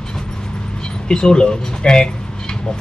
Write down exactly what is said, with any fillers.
cái số lượng trang một